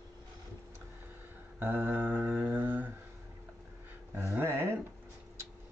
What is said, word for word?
Uh, and then